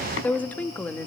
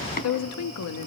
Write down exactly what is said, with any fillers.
There was a twinkle in his